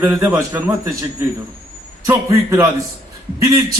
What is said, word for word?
Belediye başkanıma teşekkür ediyorum. Çok büyük bir hadis. Bir ilçe